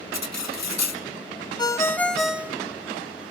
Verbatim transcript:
(no speech)